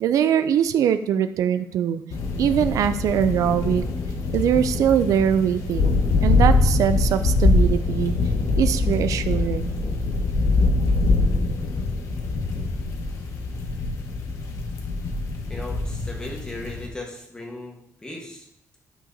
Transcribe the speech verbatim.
They are easier to return to. Even after a raw week, they're still there waiting, and that sense of stability is reassuring. You know, stability really does bring peace.